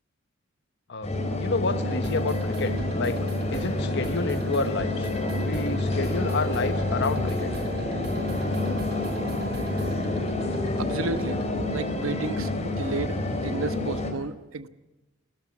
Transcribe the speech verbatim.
Uh, you know what's crazy about cricket? Like, isn't scheduled into our lives. We schedule our lives around cricket. Absolutely. Like weddings delayed, dinners postponed,